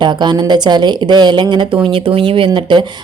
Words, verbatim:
കേട്ടോ. കാരണം എന്താ വെച്ചാൽ ഇത് ഇല ഇങ്ങനെ തൂങ്ങി തൂങ്ങി വന്നിട്ട്